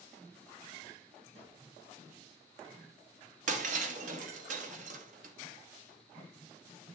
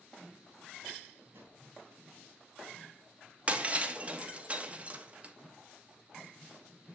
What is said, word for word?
(no speech)